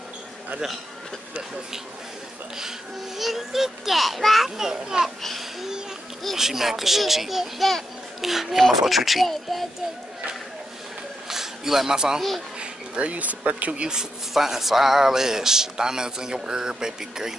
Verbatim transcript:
Ada. She mad cause she cheat. Hey, my fault you cheat. You like my song? Girl, you super cute. You fine, solid. Diamonds in your ear, baby girl.